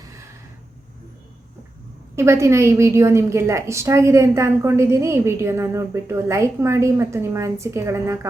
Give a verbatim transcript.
ಇವತ್ತಿನ ಈ ವಿಡಿಯೋ ನಿಮಗೆಲ್ಲ ಇಷ್ಟ ಆಗಿದೆ ಅಂತ ಅಂದ್ಕೊಂಡಿದ್ದೀನಿ. ಈ ವಿಡಿಯೋನ ನೋಡಿಬಿಟ್ಟು ಲೈಕ್ ಮಾಡಿ ಮತ್ತು ನಿಮ್ಮ ಅನಿಸಿಕೆಗಳನ್ನು